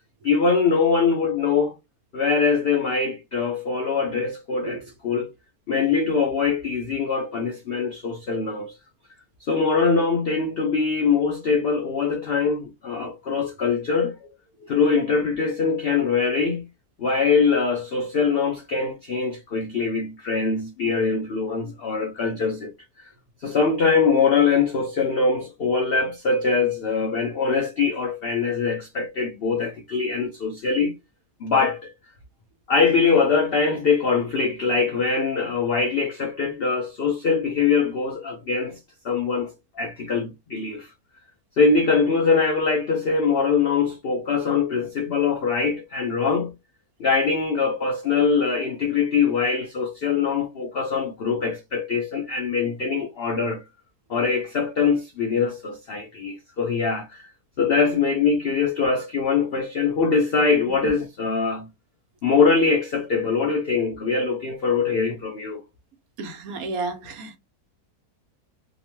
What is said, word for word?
Even no one would know, whereas they might uh, follow a dress code at school, mainly to avoid teasing or punishment social norms. So moral norms tend to be more stable over the time uh, across culture. Through interpretation can vary, while uh, social norms can change quickly with trends, peer influence, or culture shift. So sometimes moral and social norms overlap, such as uh, when honesty or fairness is expected both ethically and socially. But I believe other times they conflict, like when uh, widely accepted uh, social behavior goes against someone's ethical belief. So, in the conclusion, I would like to say moral norms focus on principle of right and wrong, guiding uh, personal uh, integrity, while social norms focus on group expectation and maintaining order or acceptance within a society. So, yeah, so that's made me curious to ask you one question: who decide what is uh, morally acceptable? What do you think? We are looking forward to hearing from you. Yeah.